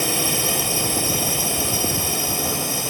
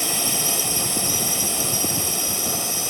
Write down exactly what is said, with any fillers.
(no speech)